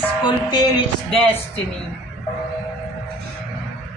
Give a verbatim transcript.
fulfill its destiny.